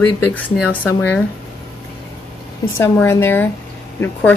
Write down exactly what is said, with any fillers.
Really big snail somewhere. He's somewhere in there. And of course